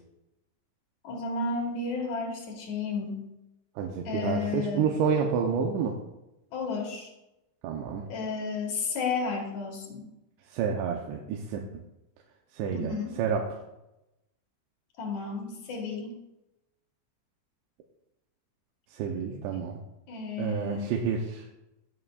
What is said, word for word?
O zaman bir harf seçeyim. Hadi bir harf seç. Bunu Ee, son yapalım, oldu mu? olur. Tamam. Ee, S harfi olsun. S harfi. İsim. S Hı ile. hı. Serap. Tamam. Sevil. Sevil. Tamam. Ee, Ee, şehir.